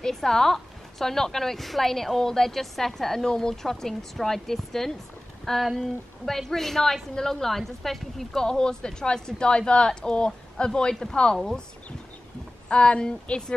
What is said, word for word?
this art, so I'm not going to explain it all. They're just set at a normal trotting stride distance. Um, but it's really nice in the long lines, especially if you've got a horse that tries to divert or avoid the poles. Um, it's a